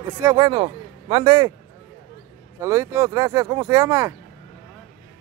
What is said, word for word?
Que sea bueno. Mande. Saluditos, gracias. ¿Cómo se llama?